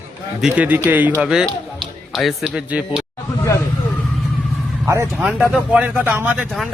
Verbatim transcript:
দিকে দিকে এইভাবে আইএসএফ এর যে আরে ঝান্ডা তো পরের কথা, আমাদের ঝান্ডা